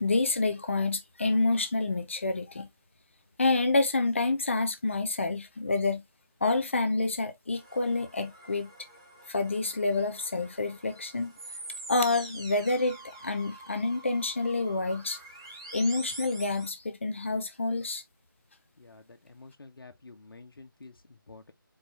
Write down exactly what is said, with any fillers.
This requires emotional maturity. And I sometimes ask myself whether all families are equally equipped for this level of self reflection or whether it un- unintentionally wides emotional gaps between households. Yeah, that emotional gap you mentioned feels important